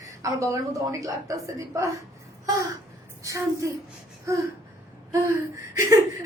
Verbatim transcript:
আমার গলার মতো অনেক লাগতেছে দীপা। শান্তি।